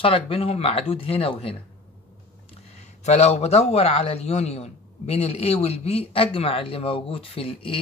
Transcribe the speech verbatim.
مشترك بينهم معدود هنا وهنا. فلو بدور على اليونيون بين ال A وال B أجمع اللي موجود في ال A